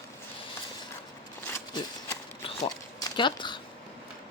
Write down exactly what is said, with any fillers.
deux, trois, quatre.